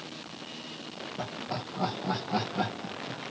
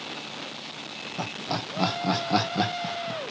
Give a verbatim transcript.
(no speech)